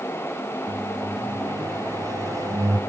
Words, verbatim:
(no speech)